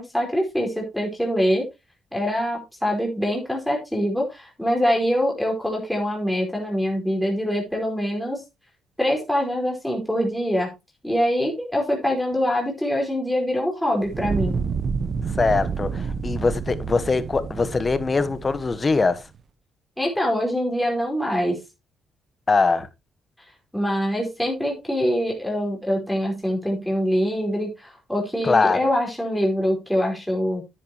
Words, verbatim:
sacrifício ter que ler, era, sabe, bem cansativo, mas aí eu, eu coloquei uma meta na minha vida de ler pelo menos três páginas assim por dia. E aí eu fui pegando o hábito e hoje em dia virou um hobby para mim. Certo. E você, te- você, co- você lê mesmo todos os dias? Então, hoje em dia não mais. Ah, Mas sempre que eu, eu tenho assim um tempinho livre, ou que eu claro. acho um livro que eu acho